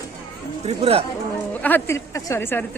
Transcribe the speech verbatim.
Tripura. Oh, ah, tri- sorry, sorry.